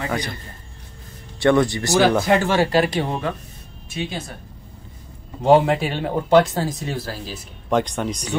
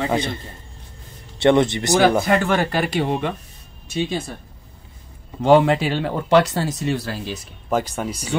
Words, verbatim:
अच्छा चलो जी बिस्मिल्लाह। Thread work करके होगा, ठीक है सर, वाव मटेरियल में, और पाकिस्तानी स्लीव्स रहेंगे इसके, पाकिस्तानी स्लीव।